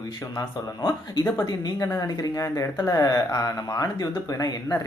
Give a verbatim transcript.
விஷயம் தான் சொல்லணும். இதை பற்றி நீங்கள் என்ன நினைக்கிறீங்க? இந்த இடத்துல நம்ம ஆனந்தி வந்து இப்போ என்ன